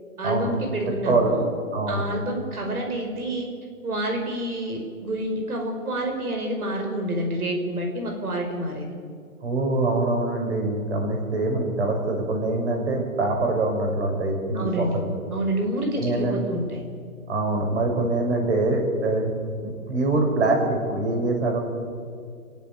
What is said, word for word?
అవును. ఆల్బమ్‌కి పెడుతున్నాము. పెట్టుకోవాలండి. ఆ అవును. ఆల్బమ్ కవర్ అనేది క్వాలిటీ గురించి కవ క్వాలిటీ అనేది మారుతూ ఉండేదండి. రేట్‌ని బట్టి మాకు క్వాలిటీ మారేది. ఓహ్! అవునవునండి. గమనిస్తే మనకి తెలుస్తది. కొన్నేంటంటే పేపర్‌గా ఉన్నట్లుంటాయి అవునండి. చినిగిపోతుంటాయి. అవునండి. ఊరికే కొన్నేంటంటే చినిగిపోతూ ఉంటాయి. అవును. మరి కొన్నేందంటే ఆహ్, ప్యూర్ ప్లాస్టిక్కు ఏం జేశాడు?